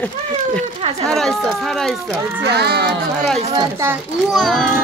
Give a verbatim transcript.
살아있어, 살아있어. 아, 살아있어. 우와.